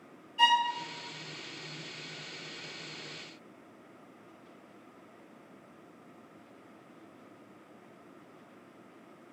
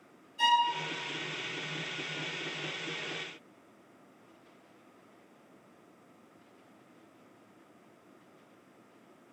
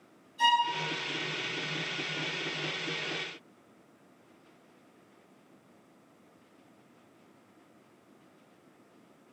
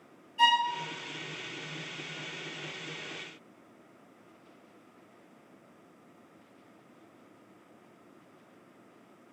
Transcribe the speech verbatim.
(no speech)